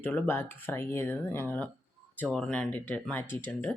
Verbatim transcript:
ബാക്കി ഫ്രൈ ചെയ്തത് ഞങ്ങൾ ചോറിന് വേണ്ടിയിട്ട് മാറ്റിയിട്ടുണ്ട്.